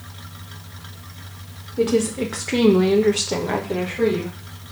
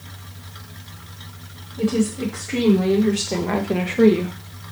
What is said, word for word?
It is extremely interesting, I can assure you.